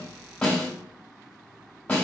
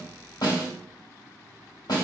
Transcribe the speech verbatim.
(no speech)